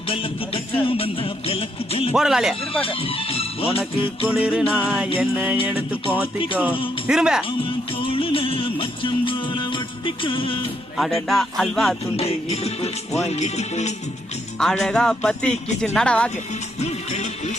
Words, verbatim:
போடலாலே உனக்கு குளிர்னா என்ன எடுத்து போத்திக்கோ திரும்ப அடடா அல்வா துண்டு இடுப்பு இடுப்பு அழகா பத்தி கிச்சு நட வாக்கு